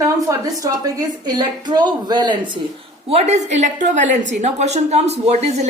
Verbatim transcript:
term for this topic is electrovalency. What is electrovalency? Now question comes, what is electrovalency?